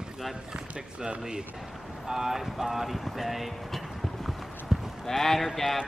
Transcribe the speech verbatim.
That takes the lead. Eye, body, stay. Better, Gab.